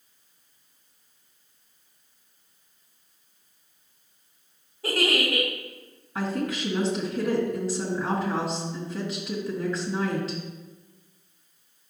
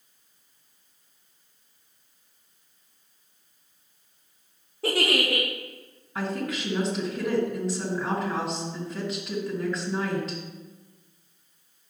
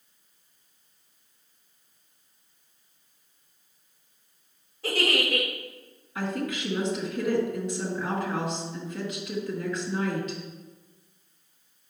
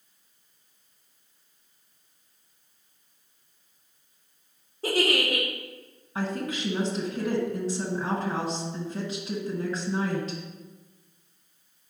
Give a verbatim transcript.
I think she must have hid it in some outhouse and fetched it the next night.